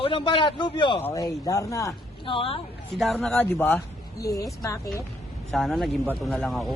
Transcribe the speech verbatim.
Unang balat, Lubyo. Okay, Darna. Oo. Si Darna ka, di ba? Yes, bakit? Sana naging bato na lang ako.